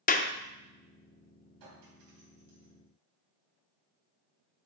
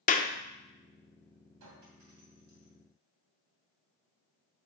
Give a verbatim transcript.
(no speech)